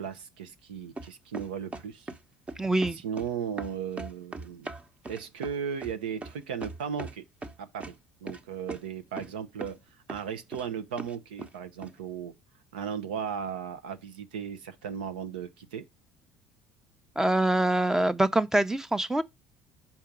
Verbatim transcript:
place, qu'est-ce qui, qu'est-ce qui nous va le plus. Oui. Sinon, euh, est-ce qu'il y a des trucs à ne pas manquer à Paris? Donc, euh, des, par exemple, un resto à ne pas manquer, par exemple, au, un endroit à, à visiter certainement avant de quitter. Euh, bah, comme tu as dit, franchement,